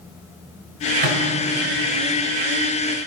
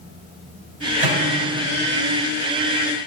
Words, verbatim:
(no speech)